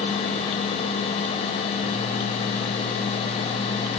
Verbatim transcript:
(no speech)